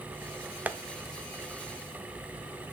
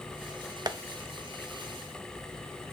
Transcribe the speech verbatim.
(no speech)